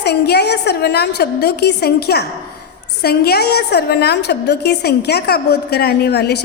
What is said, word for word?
संज्ञा या सर्वनाम शब्दों की संख्या संज्ञा या सर्वनाम शब्दों की संख्या का बोध कराने वाले